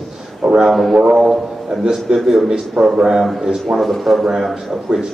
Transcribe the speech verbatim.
around the world, and this Bibliomist program is one of the programs of which